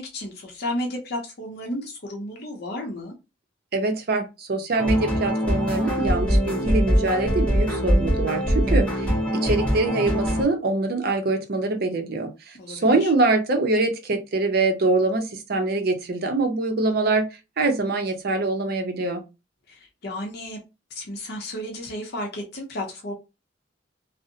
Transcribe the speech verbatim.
için sosyal medya platformlarının da sorumluluğu var mı? Evet var. Sosyal medya platformlarının yanlış bilgiyle mücadelede büyük sorumluluğu var. Çünkü içeriklerin yayılması onların algoritmaları belirliyor. Son Olabilir. yıllarda uyarı etiketleri ve doğrulama sistemleri getirildi ama bu uygulamalar her zaman yeterli olamayabiliyor. Yani, şimdi sen söyleyince şeyi fark ettim, platformlar